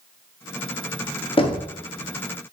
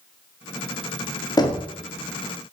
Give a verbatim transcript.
(no speech)